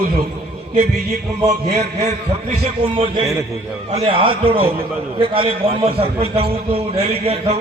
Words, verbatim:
કે બીજી કુંભો ઘેર ઘેર છત્રીસે કુંભો છે અને હાથ જોડો કે કાલે ગામમાં સરપંચ થવું હતું, ડેલિગેટ થવું